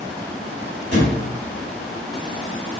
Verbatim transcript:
(no speech)